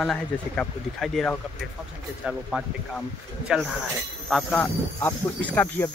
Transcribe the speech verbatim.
वाला है। जैसे कि आपको दिखाई दे रहा होगा प्लेटफॉर्म संख्या चार वो पाँच पे काम चल रहा है, तो आपका आपको इसका भी